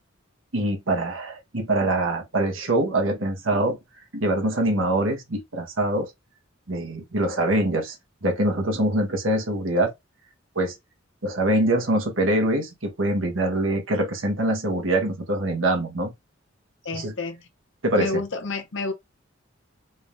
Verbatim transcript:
Y para, y para la, para el show había pensado llevar unos animadores disfrazados de, de los Avengers, ya que nosotros somos una empresa de seguridad, pues los Avengers son los superhéroes que pueden brindarle, que representan la seguridad que nosotros brindamos, ¿no? Entonces, Este, ¿te me parece? gusta, me, me